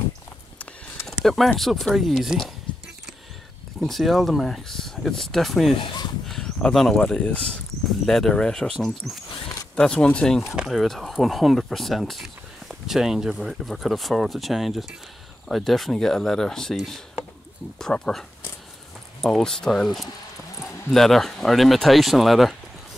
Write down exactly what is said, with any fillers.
It marks up very easy. You can see all the marks. It's definitely, I don't know what it is, leatherette or something. That's one thing I would one hundred percent change if I, if I could afford to change it. I'd definitely get a leather seat, proper old style leather or imitation leather.